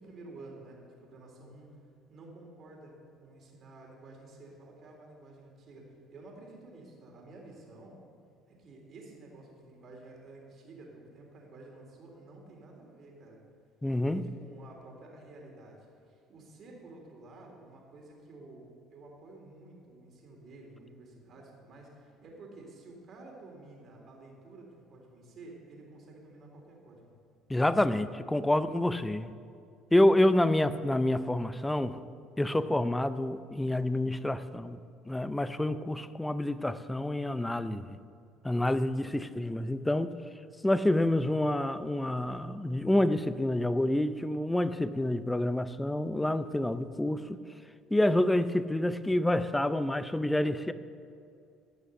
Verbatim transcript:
primeiro ano, né, de programação um, não concorda com ensinar a linguagem C, fala que é uma linguagem antiga. Eu não acredito nisso, tá? A minha visão é que esse negócio de linguagem antiga, do tempo que a linguagem lançou, não tem nada a ver, cara, uhum. com a própria realidade. O C, por outro lado, uma coisa que eu, eu apoio muito o ensino dele, em universidades e tudo mais, é porque se o cara domina a leitura de um código em C, ele consegue dominar qualquer código. Exatamente, concordo com você. Eu, eu na, minha, na minha formação, eu sou formado em administração, né? Mas foi um curso com habilitação em análise, análise de sistemas. Então, nós tivemos uma, uma, uma disciplina de algoritmo, uma disciplina de programação, lá no final do curso, e as outras disciplinas que versavam mais sobre gerenciamento.